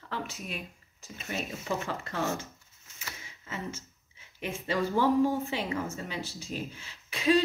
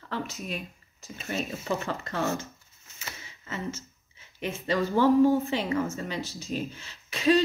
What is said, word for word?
Up to you to create your pop-up card. And yes, there was one more thing I was going to mention to you. Could